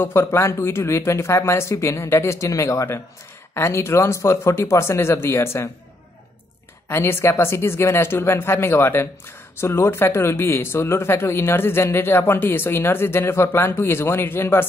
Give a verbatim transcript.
So for plant two, it will be twenty-five minus fifteen, that is ten megawatt, and it runs for forty percent of the years, and its capacity is given as twelve point five megawatt. So load factor will be, so load factor energy generated upon T, so energy generated for plant two is one hundred ten percent.